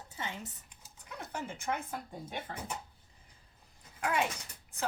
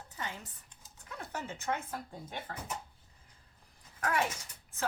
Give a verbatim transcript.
Sometimes it's kind of fun to try something different. All right, so